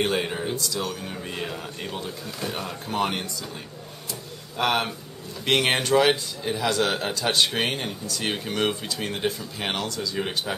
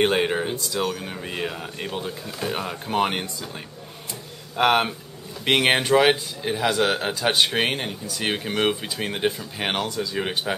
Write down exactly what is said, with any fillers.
later, it's still going to be uh, able to uh, come on instantly. Um, being Android, it has a, a touch screen, and you can see we can move between the different panels as you would expect.